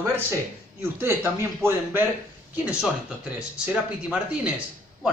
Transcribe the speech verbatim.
verse y ustedes también pueden ver quiénes son estos tres. ¿Será Piti Martínez?